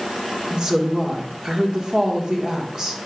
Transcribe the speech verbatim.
And so do I. I heard the fall of the axe.